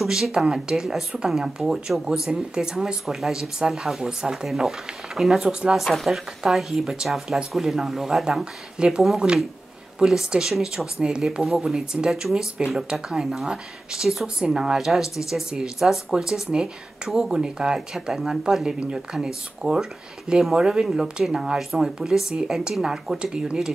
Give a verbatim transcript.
Sugji tang del asu tang yampo cho gosin te changme skor la jipsal hago salte no ina choksla satarkta hi bachav lasgulinang loga dang lepomoguni police station ni choksne lepomoguni jinda chungis pelop ta khainanga shchi choksin nanga raj diche sirjas kolches ne thugo gunika khat angan par lebin yot khane score le moravin lopte nanga zong police anti narcotic unit